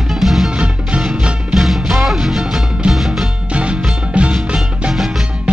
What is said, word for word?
(no speech)